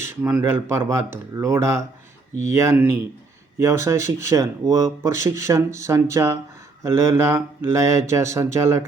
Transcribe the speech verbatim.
मंडल प्रभात लोढा यांनी व्यवसाय शिक्षण व प्रशिक्षण संचालनालयाच्या संचालक